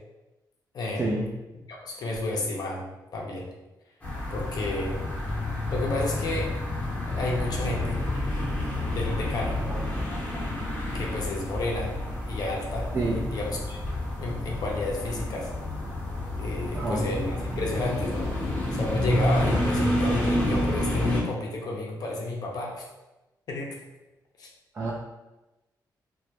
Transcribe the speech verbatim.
Sí, em, digamos, que me subestimaron también. Porque lo que pasa es que hay mucha gente de, de Cali que pues es morena y alta, sí, digamos, en, en cualidades físicas, eh, pues ajá, eh, es impresionante, ¿no? O sea, uno llegaba y pues, yo, yo, pero este niño compite conmigo, parece mi papá.